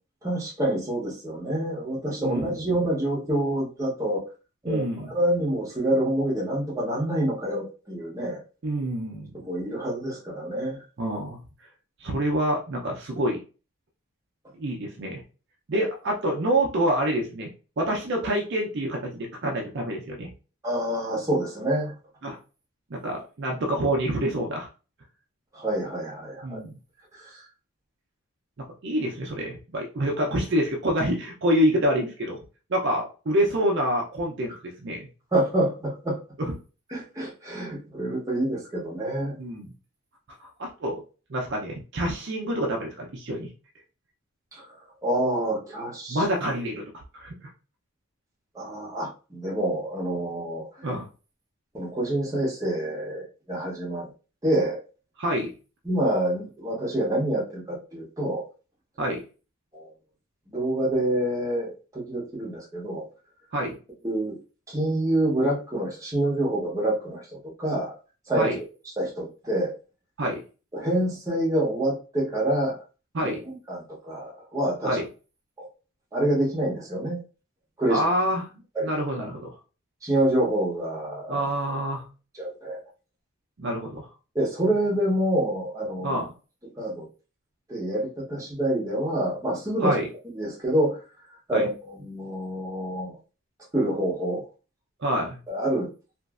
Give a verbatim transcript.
確かにそうですよね。私と同うん。じような状況だと、うもう、ん。体にもすがる思いでなんとかなんないのかよっていうね、うん。人もいるはずですからね。ああ、それは、なんかすごいいいですね。で、あと、ノートはあれですね。私の体験っていう形で書かないとダメですよね。ああ、そうですね。あ、なんか、なんとか法に触れそうな。はいはいはいはい。うん。なんかいいですね、それ。まあ、かっこ失礼ですけど、こんな、こういう言い方悪いんですけど、なんか、売れそうなコンテンツですね。うん。売れるといいですけどね。うん。あと、なんすかね、キャッシングとかダメですか、一緒に。ああ、キャッシュ。まだ借りれるとか。ああ、でも、あのうん。この個人再生が始まって、はい。今、私が何やってるかっていうと、はい。動画で時々いるんですけど、はい。金融ブラックの人、信用情報がブラックの人とか、債務はい。した人って、はい。返済が終わってからはい。にねんかんとかは確か、はい。あれができないんですよね。クレジットああ、なるほど、なるほど。信用情報があちゃうんで。あ、なるほど。で、それでも、あの、あカードってやり方次第では、まあ、すぐあ、の人はい。はいいですけど、あはい。の、作る方法はい。ある